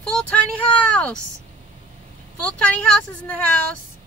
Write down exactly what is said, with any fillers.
Full tiny house. Full tiny house is in the house.